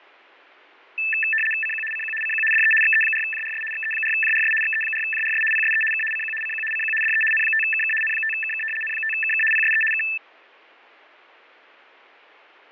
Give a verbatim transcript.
(no speech)